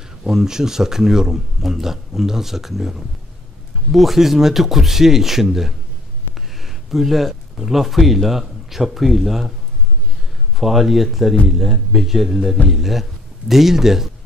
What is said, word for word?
Onun için sakınıyorum ondan. Ondan sakınıyorum. Bu hizmeti kutsiye içinde böyle lafıyla, çapıyla, faaliyetleriyle, becerileriyle değil de